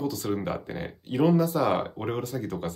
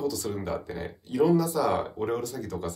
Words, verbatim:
ことするんだってね、いろんなさ、オレオレ詐欺とかさ、